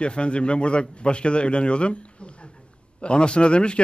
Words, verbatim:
Efendim ben burada başka da evleniyordum. Anasına demiş ki